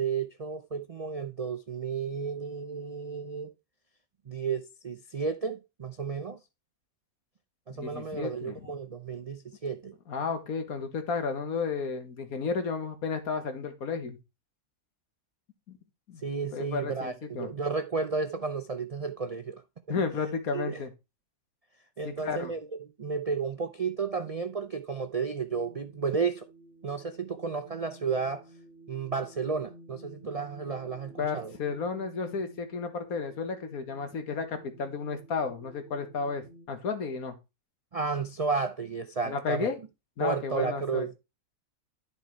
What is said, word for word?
De hecho, fue como en el dos mil diecisiete, más o menos. Más o menos me gradué yo diecisiete. como en el dos mil diecisiete. Ah, ok, cuando tú te estabas graduando de, de ingeniero, yo apenas estaba saliendo del colegio. Sí, Fue, fue sí, Brian. Yo, reciéncito, yo recuerdo eso cuando saliste del colegio. Sí. prácticamente. Sí, Entonces claro. me, me pegó un poquito también porque, como te dije, yo vi, bueno, de hecho, no sé si tú conozcas la ciudad mm, Barcelona, no sé si tú la, has- la- la has escuchado. Barcelona, yo sé, sí, aquí hay una parte de Venezuela que se llama así, que es la capital de un estado. No sé cuál estado es. Anzoátegui, no. Anzoátegui, ¿La pegué? exactamente. No, qué Puerto La bueno soy. Cruz.